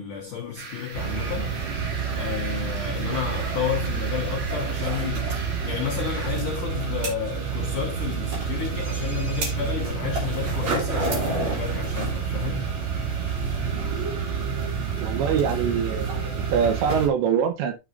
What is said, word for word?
السايبر سكيورتي عامة ان انا اتطور في المجال اكتر، عشان يعني مثلا عايز اخد كورسات في السكيورتي عشان لما اجي اشتغل يبقى معايا شهادات كويسه عشان فاهم. والله يعني انت فعلا لو دورت